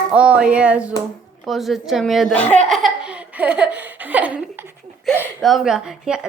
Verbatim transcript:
O Jezu, pożyczę jeden. Dobra, ja,